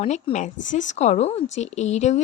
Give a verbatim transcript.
অনেক মেসেজ করো যে এই